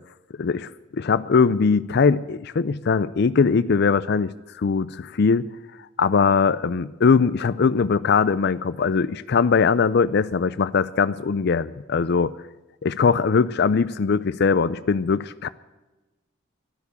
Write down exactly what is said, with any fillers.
Also ich, ich habe irgendwie kein, ich würde nicht sagen Ekel, Ekel wäre wahrscheinlich zu, zu viel, aber ähm, irgend, ich habe irgendeine Blockade in meinem Kopf. Also ich kann bei anderen Leuten essen, aber ich mache das ganz ungern. Also ich koche wirklich am liebsten wirklich selber und ich bin wirklich